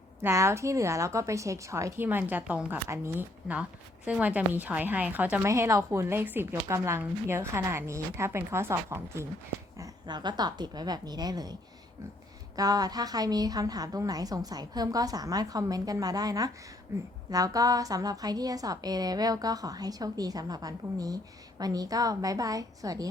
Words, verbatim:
แล้วที่เหลือเราก็ไปเช็คช้อยที่มันจะตรงกับอันนี้เนาะซึ่งมันจะมีช้อยให้เขาจะไม่ให้เราคูณเลขสิบยกกำลังเยอะขนาดนี้ถ้าเป็นข้อสอบของจริงอ่ะเราก็ตอบติดไว้แบบนี้ได้เลยก็ถ้าใครมีคำถามตรงไหนสงสัยเพิ่มก็สามารถคอมเมนต์กันมาได้นะแล้วก็สำหรับใครที่จะสอบ A Level ก็ขอให้โชคดีสำหรับวันพรุ่งนี้วันนี้ก็บ๊ายบายสวัสดี